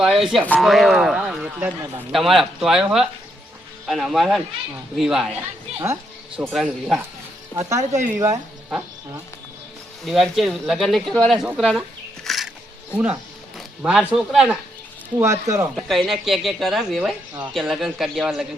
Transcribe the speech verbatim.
આવ્યો છે એટલે જ ને તમારો હપ્તો આવ્યો હોય અને અમારા વિવાહ આવ્યા હા છોકરાનો વિવાહ અત્યારે તો વિવાહ હા હા દિવાળી છે લગ્ન ને કરવાના છોકરાના કોના માર છોકરાના શું વાત કરો કઈને કે કે કરા વેવાય કે લગ્ન કરી દેવા લગ્ન